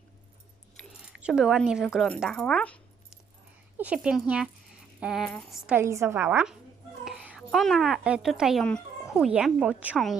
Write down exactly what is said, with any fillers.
żeby ładnie wyglądała i się pięknie e, stylizowała. Ona e, tutaj ją kuje, bo ciągnie.